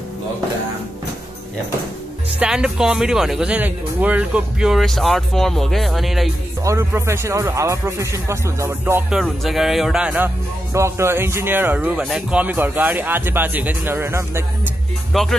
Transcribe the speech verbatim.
Stand up comedy भनेको चाहिँ like वर्ल्डको प्योरेस्ट आर्ट फर्म हो क्या। अनि लाइक अरू प्रोफेसन अरू हावा प्रोफेसन कस्तो हुन्छ अब डक्टर हुन्छ क्या एउटा होइन, डक्टर इन्जिनियरहरू भने कमिकहरूको अगाडि आचे बाचे हो क्या तिनीहरू होइन। Like doctor